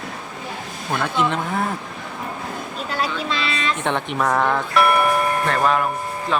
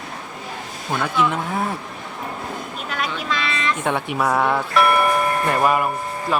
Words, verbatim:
โหน่ากินมากอิตาลากิมาสอิตาลากิมาสไหนว่าลองลอง